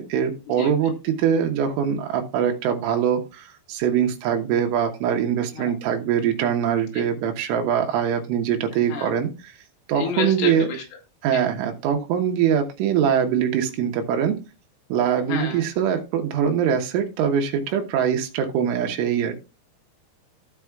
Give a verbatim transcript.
এর জি ভাই। পরবর্তীতে যখন আপনার একটা ভালো সেভিংস থাকবে বা আপনার হ্যাঁ, ইনভেস্টমেন্ট থাকবে, রিটার্ন জি। আসবে, ব্যবসা বা আয় আপনি যেটাতেই হ্যাঁ, করেন, তখন ইনভেস্ট এর গিয়ে একটা বিষয়। জি। হ্যাঁ, হ্যাঁ, তখন গিয়ে আপনি লায়াবিলিটিস কিনতে পারেন। হ্যাঁ, লায়াবিলিটিস ও এক প ধরনের অ্যাসেট, তবে সেটার প্রাইসটা কমে আসে এই আরকি।